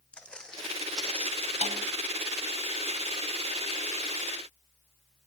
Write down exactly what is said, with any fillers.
(no speech)